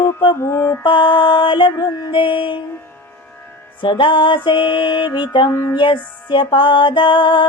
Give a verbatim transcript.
गोपगोपालवृन्दे सदा सेवितं यस्य पादा